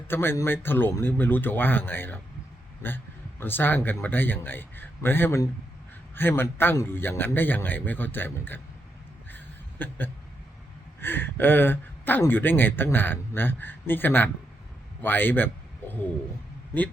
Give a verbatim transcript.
ถ้าไม่ไม่ถล่มนี่ไม่รู้จะว่าไงแล้วนะมันสร้างกันมาได้ยังไงมันให้มันให้มันตั้งอยู่อย่างนั้นได้ยังไงไม่เข้าใจเหมือนกันเออตั้งอยู่ได้ไงตั้งนานนะนี่ขนาดไหวแบบโอ้โห